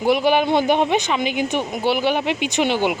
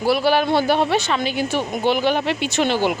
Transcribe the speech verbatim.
গোল গলার মধ্যে হবে, সামনে কিন্তু গোল গোল হবে, পিছনে গোল